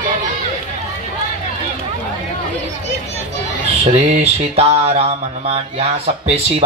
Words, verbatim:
श्री सीताराम हनुमान। यहाँ सब पेशी